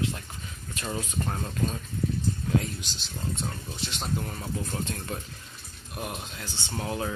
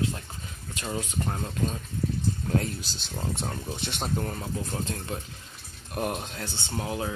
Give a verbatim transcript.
It's like materials to climb up on. I used this a long time ago. It's just like the one on my GoPro thing, but uh, it has a smaller